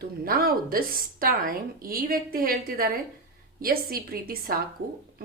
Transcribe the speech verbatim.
to now this time ಈ ವ್ಯಕ್ತಿ ಹೇಳ್ತಿದ್ದಾರೆ ಎಸ್ ಈ ಪ್ರೀತಿ ಸಾಕು